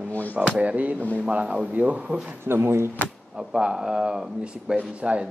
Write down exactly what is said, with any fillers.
Nemui Pak Ferry, nemui Malang Audio, nemui apa uh, Music by Design.